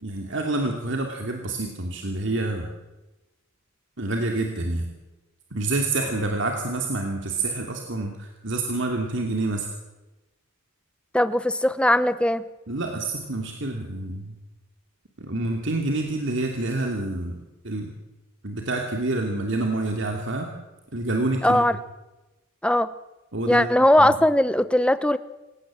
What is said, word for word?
يعني أغلب القاهرة بحاجات بسيطة، مش اللي هي غالية جدًا يعني، مش زي الساحل، ده بالعكس أنا أسمع إن في الساحل أصلًا إزازة المَيّة بميتين جنيه مثلًا. طب وفي السخنة عاملة كام؟ لأ السخنة مش كده، أم ميتين جنيه دي اللي هي تلاقيها ال ال البتاعة الكبيرة اللي مليانة مَيّة دي عارفاها؟ الجالون آه عارفة، الكبير. آه، هو ده اللي يعني هو أصلًا الأوتيلات وال